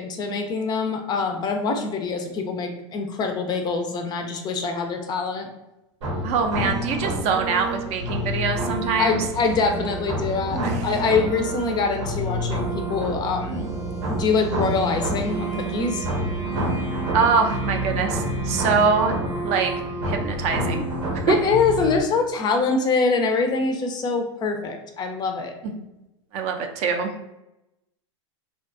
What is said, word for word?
into making them, um, but I've watched videos of people make incredible bagels, and I just wish I had their talent. Oh man, do you just zone out with baking videos sometimes? I, I definitely do. I, I recently got into watching people um, do like royal icing on cookies. Oh my goodness, so like hypnotizing. It is, and they're so talented, and everything is just so perfect. I love it. I love it too.